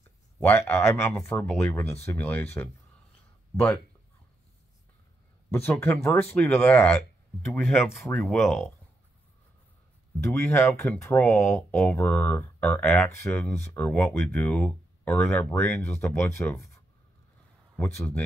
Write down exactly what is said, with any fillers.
Why I'm I'm a firm believer in the simulation, but but so conversely to that, do we have free will? Do we have control over our actions or what we do, or is our brain just a bunch of what's his name?